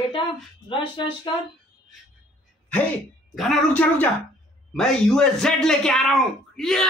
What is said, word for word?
बेटा rush rush कर। हे गाना रुक जा रुक जा, मैं यूएस जेड लेके आ रहा हूँ।